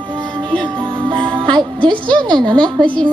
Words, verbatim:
はい、じゅっしゅうねんのね節目